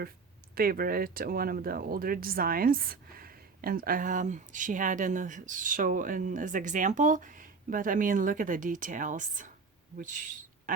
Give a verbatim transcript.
favorite, one of the older designs, and um, she had in the show in as example. But I mean, look at the details, which